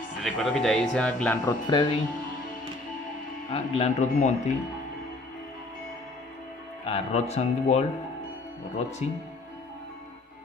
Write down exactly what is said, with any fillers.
Les recuerdo que ya hice a Glamrock Freddy, a Glamrock Monty, a Roxanne Wolf o Roxy,